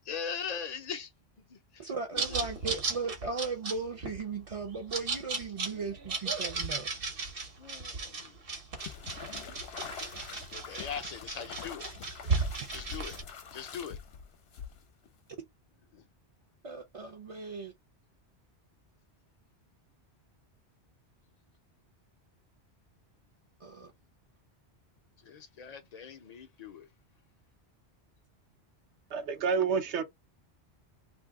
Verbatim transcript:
That's why, that's why I can't look. All that bullshit he be talking about, boy, you don't even do that shit you talking about. Yeah, I said that's how you do it. Just do it. Just do it. Uh, oh, man. Uh, Just goddamn me do it. Uh, the guy was shot.